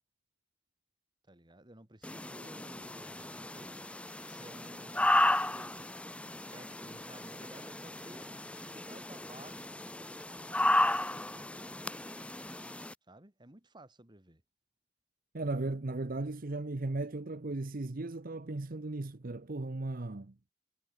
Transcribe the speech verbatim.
Tá ligado? Eu não preciso... Sabe? É muito fácil sobreviver. É, na, ver, na verdade, isso já me remete a outra coisa. Esses dias eu tava pensando nisso, cara. Porra, uma...